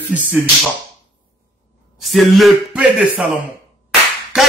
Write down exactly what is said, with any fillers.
Fils vivant. C'est l'épée de Salomon. Quand